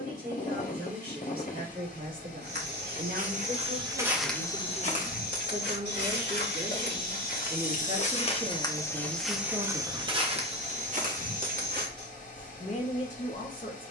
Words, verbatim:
He take off his own shoes after he passed the guard, and now he quickly pushed it into the beam, put down the bare shoes gently, and then cut to the chair as long as he's stronger. Commanding it to do all sorts